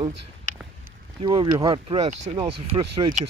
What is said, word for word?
Je wordt weer hard pressed en als ze frustrated